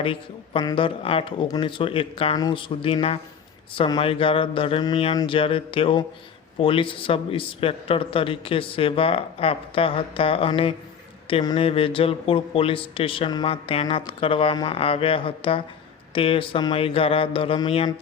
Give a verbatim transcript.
તારીખ પંદર આઠ ઓગણીસો એકાણું સુધીના સમયગાળા દરમિયાન જ્યારે તેઓ પોલીસ સબ ઇન્સ્પેક્ટર તરીકે સેવા આપતા હતા અને તેમને વેજલપુર પોલીસ સ્ટેશનમાં તૈનાત કરવામાં આવ્યા હતા. તે સમયગાળા દરમિયાન